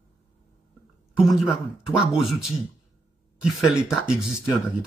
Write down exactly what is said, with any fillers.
Pour moun qui pas connaît, trois gros outils qui fait l'État exister en tant qu'État.